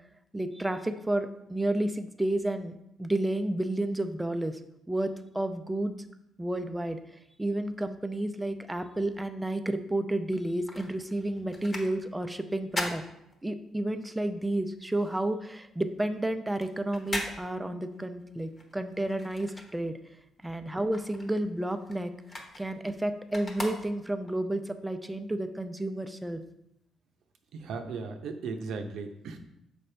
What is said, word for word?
like traffic for nearly six days and delaying billions of dollars worth of goods worldwide. Even companies like Apple and Nike reported delays in receiving materials or shipping product. E- events like these show how dependent our economies are on the con- like containerized trade, and how a single block neck can affect everything from global supply chain to the consumer shelf. Yeah, yeah, e- exactly.